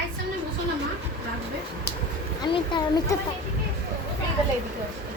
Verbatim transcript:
আমি আমি তো